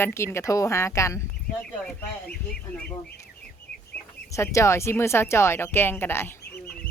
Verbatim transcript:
กันกินกับโทรหากันเจ้าจ่อยไปอันกิ๊กอันน่ะบ่สะจ่อยสิมือสะจ่อยดอกแกงก็ได้